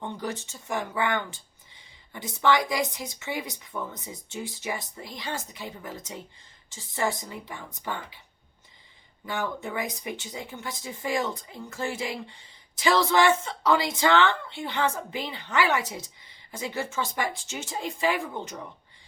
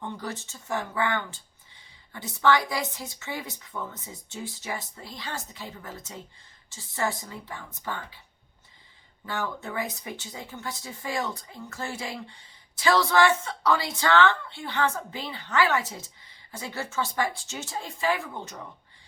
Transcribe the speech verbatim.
on good to firm ground. Now, despite this, his previous performances do suggest that he has the capability to certainly bounce back. Now, the race features a competitive field, including Tilsworth Onita, who has been highlighted as a good prospect due to a favourable draw.